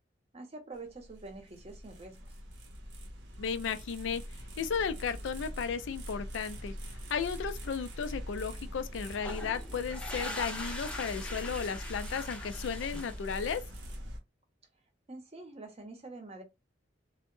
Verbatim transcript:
Así aprovecha sus beneficios sin riesgo. Me imaginé. Eso del cartón me parece importante. ¿Hay otros productos ecológicos que en realidad pueden ser dañinos para el suelo o las plantas, aunque suenen naturales? En sí, la ceniza de madera